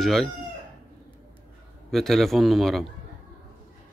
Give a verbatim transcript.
Ve telefon numaram.